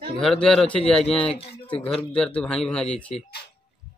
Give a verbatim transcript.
घर द्वार अच्छे जे आज्ञा तो घर द्वार तो भांगी भांगा जाइए।